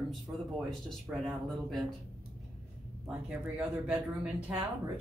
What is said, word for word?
For the boys to spread out a little bit. Like every other bedroom in town, Rich